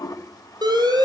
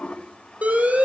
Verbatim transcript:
(no speech)